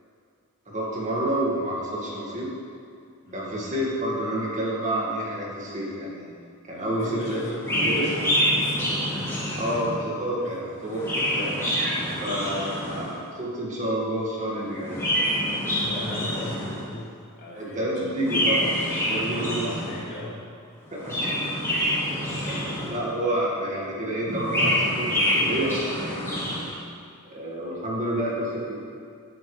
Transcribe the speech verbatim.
حضرت مرة وما حصلش نصيب. كان في الصيف برضه، لو نتكلم بقى عن ايه حاجات الصيف يعني. كان أول صيف ليا في الكلية. اه خطوبة، كانت خطوبة وبتاع. فخطوبتي إن شاء الله الشهر اللي جاي. انت لازم تيجي طبعا. لا هو يعني كده ايه، طبعا ما حصلتش في الكلية. آه، والحمد لله اخر صيف